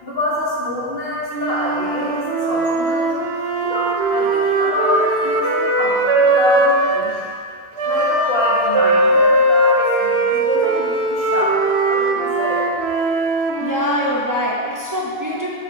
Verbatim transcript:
because the smoothness, the elegance, the softness, you know, everything about it feels so comfortable and rich, like a quiet reminder that experience doesn't need to shout or to be said. Yeah, you're right. It's so beautiful